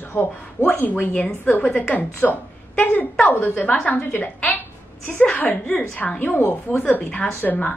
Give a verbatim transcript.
时候，我以为颜色会再更重，但是到我的嘴巴上就觉得，哎，其实很日常，因为我肤色比他深嘛。